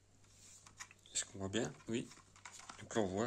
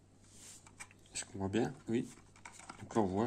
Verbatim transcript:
Est-ce qu'on voit bien? Oui. Donc là, on voit